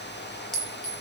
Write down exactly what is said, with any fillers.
(no speech)